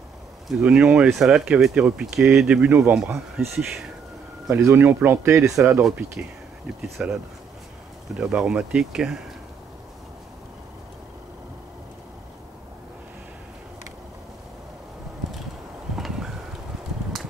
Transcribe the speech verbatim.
Les oignons et les salades qui avaient été repiqués début novembre, hein, ici. Enfin, les oignons plantés, les salades repiquées. Des petites salades. Un peu d'herbe aromatique.